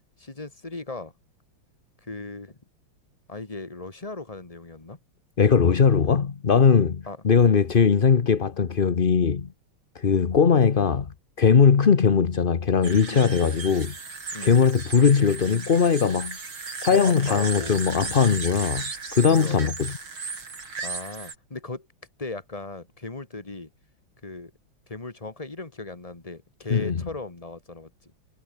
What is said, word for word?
시즌 삼가 그 아 이게 러시아로 가는 내용이었나? 애가 러시아로 가? 나는 아, 내가 근데 제일 인상 깊게 봤던 기억이 그 꼬마애가 괴물 큰 괴물 있잖아. 걔랑 일체화 돼가지고 음, 괴물한테 불을 질렀더니 꼬마애가 막 어 화형 당한 아파하고. 것처럼 막 아파하는 거야. 그 맞아 다음부터 안 맞아. 봤거든. 아 근데 거, 그때 약간 괴물들이 그 괴물 정확하게 이름 기억이 안 나는데 응, 응. 개처럼 나왔잖아, 맞지?